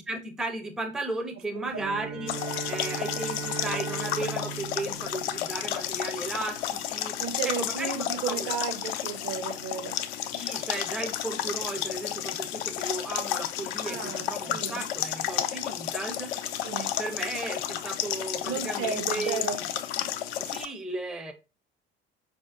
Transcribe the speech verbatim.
certi tagli di pantaloni che magari, ehm, ai tempi sai non avevano tendenza ad utilizzare materiali elastici, ecco magari come taglia, sì, è vero, è vero. Sì, cioè già il corduroy per esempio, quel tessuto che io amo alla follia e che ne trovo un sacco nei negozi vintage, per me è stato Non sempre, praticamente vero? sì, il